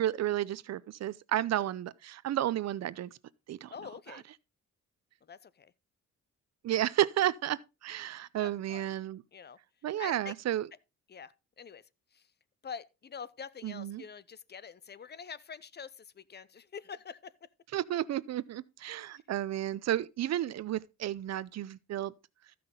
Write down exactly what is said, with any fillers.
Re religious purposes. I'm the one that I'm the only one that drinks, but they don't Oh, know about okay. it. Well, that's okay. Yeah. Oh, That's fine. man. You know, But I yeah, think, so I, yeah. Anyways, but you know, if nothing else, you Mhm. know, just get it and say we're gonna have French toast this weekend. Oh, man. So even with eggnog, you've built